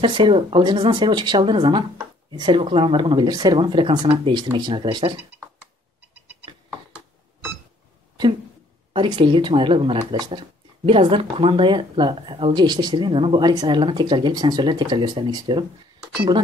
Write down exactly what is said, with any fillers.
Servo, alıcınızdan servo çıkış aldığınız zaman servo kullananlar bunu bilir. Servonun frekansını değiştirmek için arkadaşlar. Tüm R X ile ilgili tüm ayarlar bunlar arkadaşlar. Birazdan kumandayla alıcıyı eşleştirdiğim zaman bu R X ayarlarına tekrar gelip sensörleri tekrar göstermek istiyorum. Şimdi buradan